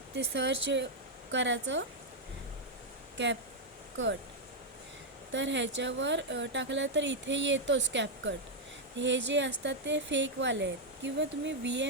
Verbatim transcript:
ते सर्च करायचं कॅपकट. तर ह्याच्यावर टाकलं तर इथे येतोच कॅपकट. हे जे असतात ते फेकवाले आहेत किंवा तुम्ही व्ही एम